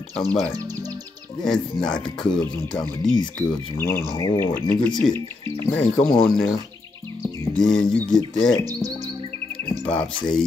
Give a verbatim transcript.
I'm about, that's not the Cubs I'm talking about. These Cubs run hard. Nigga, shit. Man, come on now. And then you get that. And Pop say,